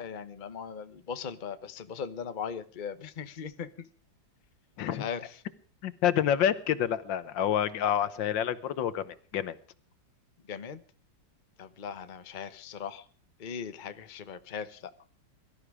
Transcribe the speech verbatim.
يعني بقى مع البصل بقى، بس البصل ده انا بعيط فيه. مش عارف. لا ده نبات كده، لا لا لا، هو ج- اه اسهلها لك برضه، هو جماد جماد. جماد. طب لا انا مش عارف الصراحه. ايه الحاجه الشبه، مش عارف لا.